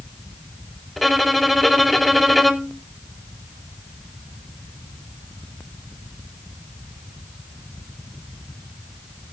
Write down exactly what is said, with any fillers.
(no speech)